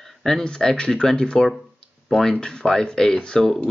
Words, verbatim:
and it's actually twenty-four point five eight, so